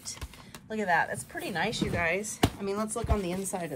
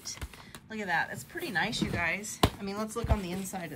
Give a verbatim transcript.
Look at that. That's pretty nice, you guys. I mean, let's look on the inside